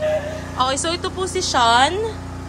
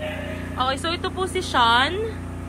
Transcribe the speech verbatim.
Okay, so ito po si Sean.